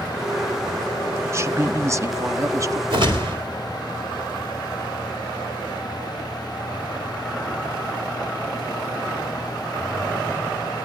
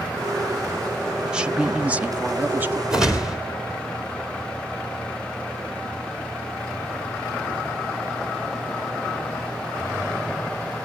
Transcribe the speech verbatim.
It should be easy for another stroke.